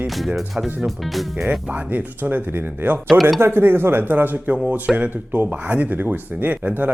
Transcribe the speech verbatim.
비대를 찾으시는 분들께 많이 추천해 드리는데요. 저희 렌탈 클리닉에서 렌탈 하실 경우 지원 혜택도 많이 드리고 있으니 렌탈